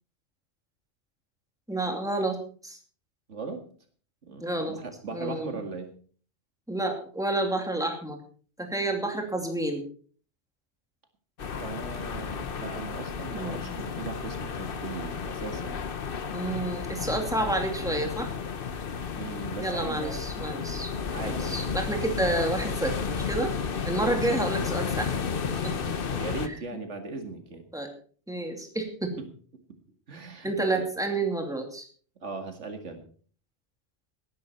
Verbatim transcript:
لأ غلط. غلط؟ آه، بحر غلط. بحر الأحمر إمم. والّا إيه؟ لأ، ولا البحر الأحمر، تخيّل بحر قزوين. آه، لأ أنا أصلًا ما إمم. أعرفش إن في بحر اسمه قزوين أساسًا. إمم، السؤال صعب عليك شوية صح؟ إمم، بس يالّا يعني معلش، معلش، عادي. معلش، يبقى إحنا كده واحد صفر مش كده؟ المرّة الجاية هاقول لك سؤال سهل. يا ريت يعني بعد إذنِك يعني. طيب ماشي. أنت اللي طيب هتسألني المرّة دي. آه، هاسألِك أنا.